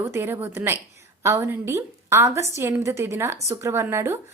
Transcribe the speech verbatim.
తేరబోతున్నాయి. అవునండి, ఆగస్టు ఎనిమిదో తేదీన శుక్రవారం నాడు